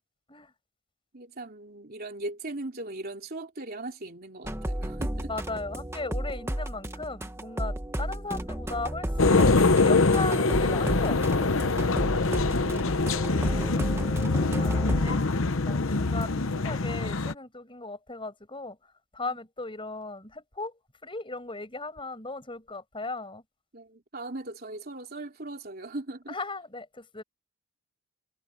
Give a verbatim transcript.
이게 참 이런 예체능 쪽은 이런 추억들이 하나씩 있는 것 같아요. 맞아요. 학교에 오래 있는 만큼 뭔가 다른 사람들보다 훨씬 연상이 많은 것 같아요. 뭔가 비슷하게 예체능 쪽인 것 같아가지고 다음에 또 이런 세포? 프리? 이런 거 얘기하면 너무 좋을 것 같아요. 네, 다음에도 저희 서로 썰 풀어줘요. 네, 좋습니다.